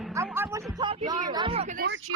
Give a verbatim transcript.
I, I wasn't talking no, to you. I support you.